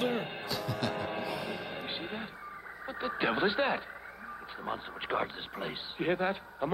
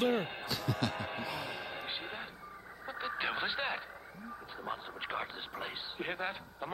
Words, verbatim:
Sir. You see that? What the devil is that? It's the monster which guards this place. You hear that? A